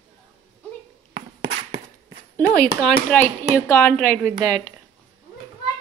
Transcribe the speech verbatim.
No, you can't write. You can't write with that.